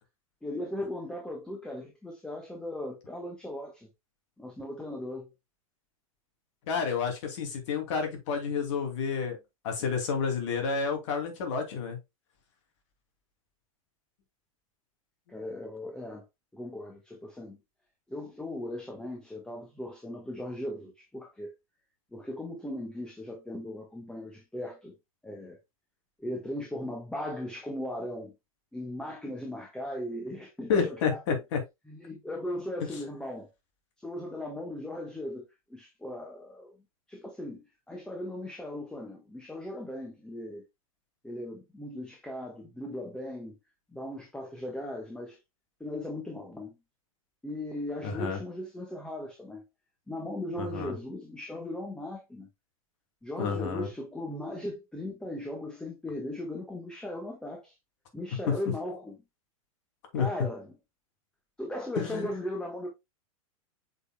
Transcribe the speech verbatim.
Queria perguntar pra tu, cara, o que que você acha do Carlo Ancelotti, nosso novo treinador? Cara, eu acho que assim, se tem um cara que pode resolver a seleção brasileira é o Carlo Ancelotti, né? Cara, eu, é, eu concordo. Tipo assim, eu, eu honestamente, eu tava torcendo pro Jorge Jesus. Por quê? Porque como flamenguista, já tendo acompanhado de perto, é, ele transforma bagres como o Arão em máquinas de marcar e, e jogar. Eu pensei assim, irmão, se você tá na mão do Jorge Jesus, tipo, ah, tipo assim, a gente tá vendo o Michel no Flamengo. O Michel joga bem, ele, ele é muito dedicado, dribla bem, dá uns passos legais, mas finaliza muito mal, né? E as Aham, últimas decisões erradas também. Na mão do Jorge aham, Jesus, o Michel virou uma máquina. Jorge Jesus aham. ficou mais de trinta jogos sem perder jogando com o Michael no ataque. Michael e Malcolm. Cara, toda a seleção brasileira na mão do